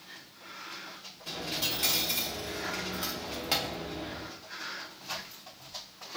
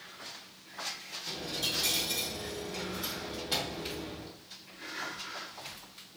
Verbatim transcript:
(no speech)